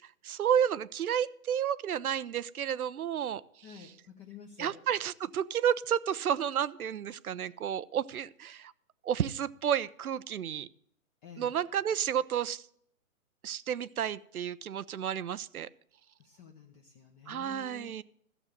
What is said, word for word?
そういうのが嫌いっていうわけではないんですけれども、はい、わかります。やっぱりちょっと時々ちょっとその何て言うんですかね、こうオフィオフィスっぽい空気にのええ、中で仕事をししてみたいっていう気持ちもありまして。そうなんですよはね。い。